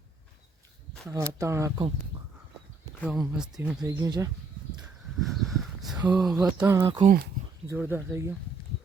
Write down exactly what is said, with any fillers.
વાતાવરણ આખું કેવું મસ્તીનું થઈ ગયું છે. સો વાતાવરણ આખું જોરદાર થઈ ગયું.